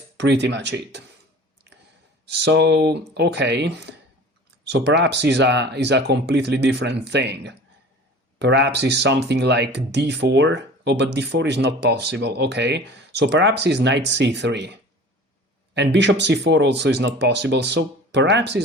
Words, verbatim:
pretty much it. So, okay, so perhaps it's a, it's a completely different thing. Perhaps it's something like d four. Oh, but d four is not possible. Okay, so perhaps it's knight c three. And bishop c four also is not possible. So perhaps it's